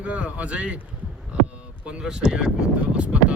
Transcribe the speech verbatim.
अझै पन्ध्र सयको अस्पताल